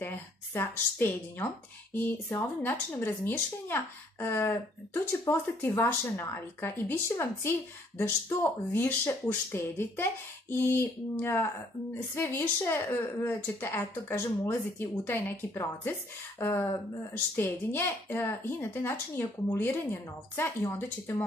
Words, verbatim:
idete sa štednjom i sa ovim načinom razmišljanja, to će postati vaša navika i bit će vam cilj da što više uštedite i sve više ćete, eto, kažem, ulaziti u taj neki proces štednje i na taj način i akumuliranja novca i onda ćete